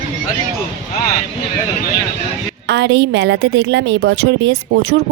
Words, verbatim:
আর এই মেলাতে দেখলাম এবছর বেশ প্রচুর